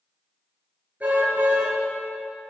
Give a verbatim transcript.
(no speech)